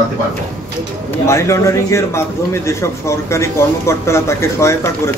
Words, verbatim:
money laundering এর মাধ্যমে যেসব সরকারি কর্মকর্তারা তাকে সহায়তা করেছে